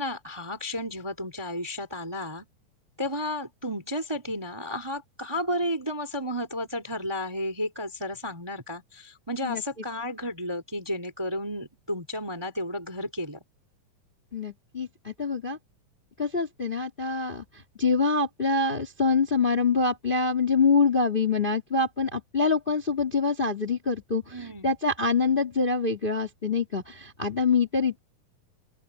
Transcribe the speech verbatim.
ना, हा क्षण जेव्हा तुमच्या आयुष्यात आला, तेव्हा तुमच्यासाठी ना, हा का बरं एकदम असा महत्त्वाचा ठरला आहे, हे का जरा सांगणार का? म्हणजे असं नक्कीच, काय घडलं, की जेणेकरून तुमच्या मनात एवढं घर केलं? नक्कीच. आता बघा, कसं असते ना, आता जेव्हा आपला सण समारंभ आपल्या म्हणजे मूळ गावी म्हणा किंवा आपण आपल्या लोकांसोबत जेव्हा साजरी करतो, हं. त्याचा आनंदच जरा वेगळा असते, नाही का? आता मी तर